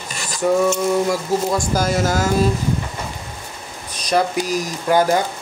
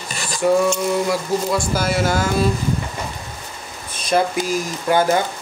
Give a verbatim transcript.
So, magbubukas tayo ng Shopee product.